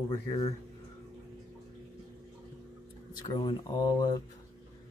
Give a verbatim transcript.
over here. It's growing all up